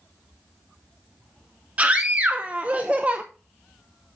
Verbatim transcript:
(no speech)